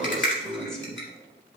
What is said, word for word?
Podcast.